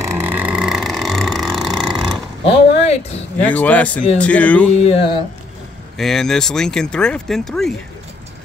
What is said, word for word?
All right, next U S in two, be, uh, and this Lincoln Thrift in three.